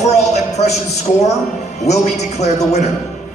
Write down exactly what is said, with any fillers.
Overall impression score will be declared the winner.